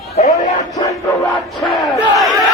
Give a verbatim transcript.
ওই একশো রাখছে